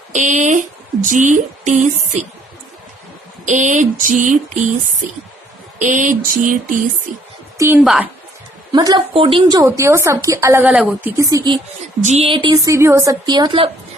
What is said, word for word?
A G T C, A G T C, A G T C तीन बार। मतलब coding जो होती है वो सबकी अलग अलग होती है, किसी की G A T C भी हो सकती है, मतलब